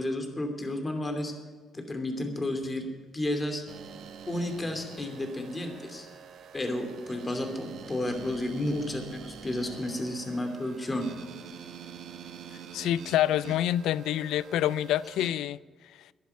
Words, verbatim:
procesos productivos manuales te permiten producir piezas únicas e independientes, pero pues vas a po poder producir muchas menos piezas con este sistema de producción. Sí, claro, es muy entendible, pero mira que